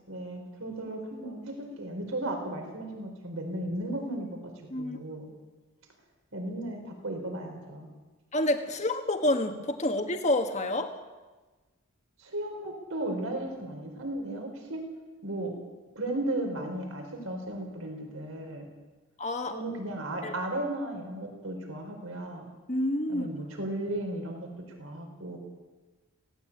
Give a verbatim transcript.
네, 그러도록 한번 해볼게요. 근데 저도 아까 말씀하신 것처럼 맨날 입는 것만 입어가지고 음. 네, 맨날 바꿔 입어봐야죠. 아, 근데 수영복은 보통 어디서 사요? 수영복도 온라인에서 많이 사는데요. 혹시 뭐 브랜드 많이 아시죠? 수영복 브랜드들. 아, 저는 그냥 아, 아레나 이런 것도 좋아하고요. 아니면 음. 뭐 졸린 이런 것도 좋아하고